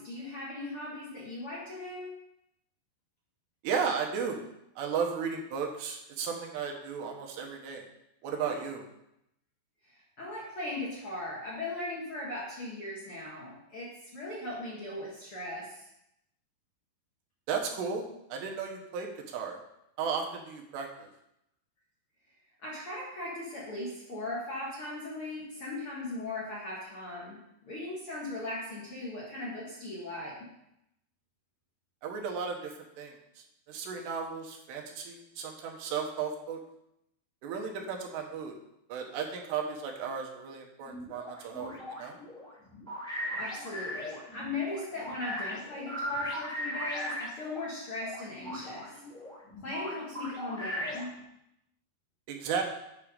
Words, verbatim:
Do you have any hobbies that you like to do? Yeah, I do. I love reading books. It's something I do almost every day. What about you? I like playing guitar. I've been learning for about two years now. It's really helped me deal with stress. That's cool. I didn't know you played guitar. How often do you practice? I try to practice at least four or five times a week, sometimes more if I have time. Reading sounds relaxing too. What kind of books do you like? I read a lot of different things mystery novels, fantasy, sometimes self help books. It really depends on my mood, but I think hobbies like ours are really important for our mental health, you know? Absolutely. I've noticed that when I don't play guitar for a few days, I feel more stressed and anxious. Playing helps me calm down. Exactly.